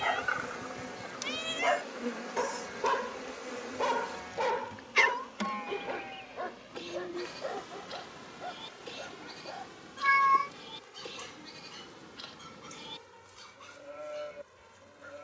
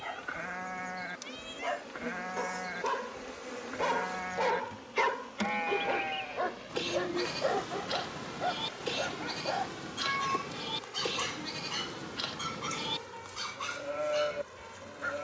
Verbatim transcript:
(no speech)